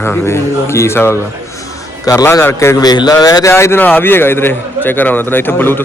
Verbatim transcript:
ਕੀ ਹਿਸਾਬ ਆ ਕਰ ਲਾ ਕਰਕੇ ਵੇਖ ਲਾ ਵੈਸੇ ਤੇ ਆ ਇਹਦੇ ਨਾਲ ਆ ਵੀ ਹੈਗਾ ਇਧਰੇ ਚੈੱਕ ਕਰਾਉਣਾ ਤੈਨੂੰ ਇੱਥੇ ਬਲੂਟੂਥ